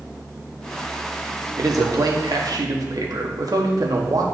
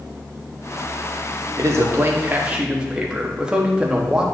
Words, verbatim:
It is a blank half sheet of paper without even a walk